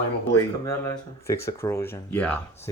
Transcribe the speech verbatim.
Flammable. Six corrosion. Yeah.